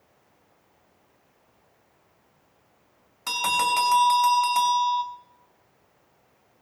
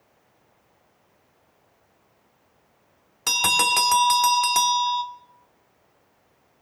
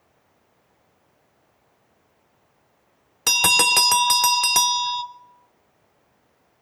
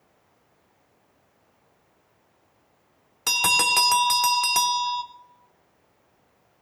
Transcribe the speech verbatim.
(no speech)